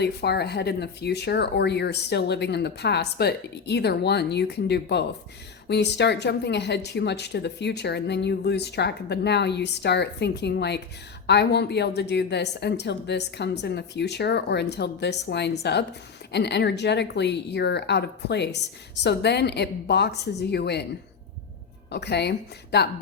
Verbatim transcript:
far ahead in the future, or you're still living in the past. But either one, you can do both. When you start jumping ahead too much to the future and then you lose track of the now, you start thinking like, I won't be able to do this until this comes in the future or until this lines up. And energetically, you're out of place. So then it boxes you in. Okay? That